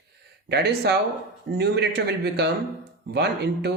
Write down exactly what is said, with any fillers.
That is how numerator will become one into